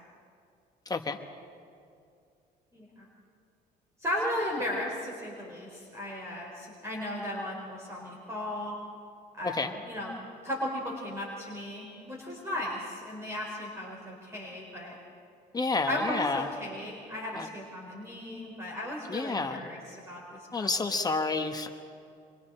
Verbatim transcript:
Okay. Yeah. So I was really embarrassed to say the least. I uh, s- I know that a lot of people saw me fall. Okay. Um, you know, a couple people came up to me, which was nice, and they asked me if I was okay, but I Yeah, was yeah. okay. I had a Uh, scrape on the knee, but I was really yeah. embarrassed about this I'm so publicly. sorry.